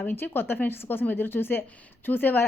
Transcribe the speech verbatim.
భావించి కొత్త ఫ్రెండ్స్ కోసం ఎదురు చూసే చూసేవారు